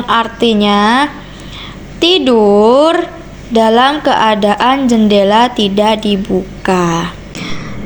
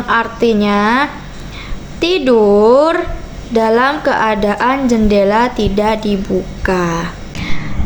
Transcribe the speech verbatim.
Artinya tidur dalam keadaan jendela tidak dibuka.